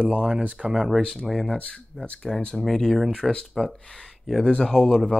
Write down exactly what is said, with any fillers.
The Lion has come out recently, and that's that's gained some media interest. But yeah, there's a whole lot of